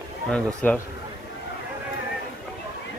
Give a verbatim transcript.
Mana do'stlar,